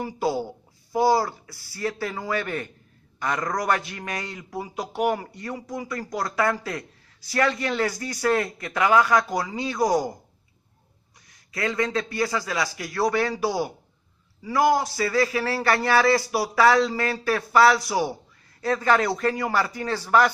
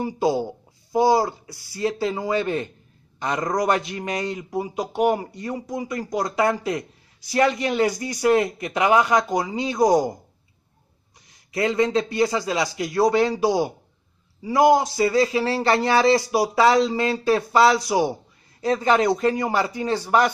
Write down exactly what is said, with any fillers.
ford setenta y nueve arroba gmail punto com. Y un punto importante, si alguien les dice que trabaja conmigo, que él vende piezas de las que yo vendo, no se dejen engañar, es totalmente falso. Edgar Eugenio Martínez Vázquez.